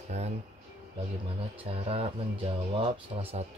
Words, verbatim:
dan bagaimana cara menjawab salah satu